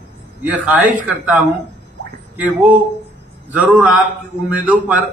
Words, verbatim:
ये ख्वाहिश करता हूं कि वो जरूर आपकी उम्मीदों पर